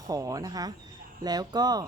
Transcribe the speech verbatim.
ขอนะคะแล้วก็